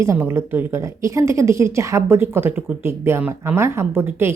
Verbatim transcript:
জামাগুলো তৈরি করা। এখান থেকে দেখে দিচ্ছি হাফ বডি কতটুকু টিকবে আমার আমার হাফ বডিটা